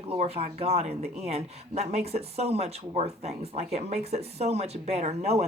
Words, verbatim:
glorify God in the end. That makes it so much worth things. Like, it makes it so much better knowing